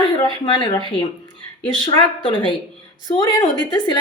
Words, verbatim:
ரஹ்மான் ரஹீம். இஷ்ராக் தொழுகை. சூரியன் உதித்து சில